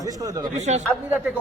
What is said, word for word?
আপনি